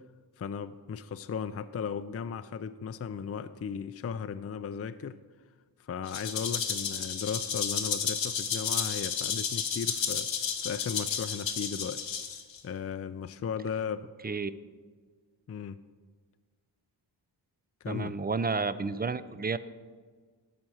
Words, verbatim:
فانا مش خسران حتى لو الجامعة خدت مثلا من وقتي شهر ان انا بذاكر. فعايز اقول لك ان الدراسة اللي انا بدرسها في الجامعة هي ساعدتني كتير في, في اخر مشروع هنا فيه دلوقتي. آه، المشروع ده. اوكي. مم. كمل. تمام. وانا بالنسبه لي أنا الكليه